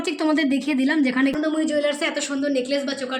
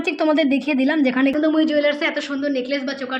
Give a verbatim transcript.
ঠিক তোমাদের দেখিয়ে দিলাম যেখানে আনন্দময়ী জুয়েলার্সে এত সুন্দর নেকলেস বা চোকার